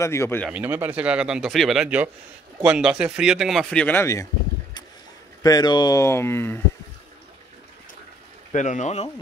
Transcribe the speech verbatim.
Digo, pues a mí no me parece que haga tanto frío, ¿verdad? Yo cuando hace frío tengo más frío que nadie. Pero... Pero no, no.